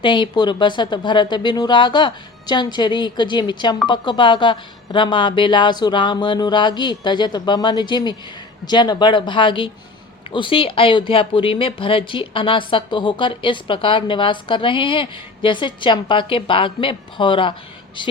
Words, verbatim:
तहि पुर बसत भरत बिनु रागा, चंचरीक जिमि चंपक बागा। रमा बिलासु राम अनुरागी, तजत बमन जिमि जन बड़ भागी। उसी अयोध्यापुरी में भरत जी अनासक्त होकर इस प्रकार निवास कर रहे हैं जैसे चंपा के बाग में भौरा।